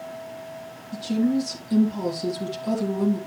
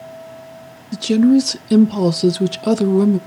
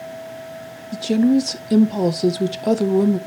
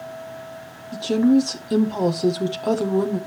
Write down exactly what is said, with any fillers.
He generates impulses which other women